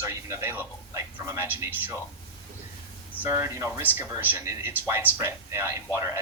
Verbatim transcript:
are even available, like from Imagine H two O. Third, you know, risk aversion. It, it's widespread uh, in water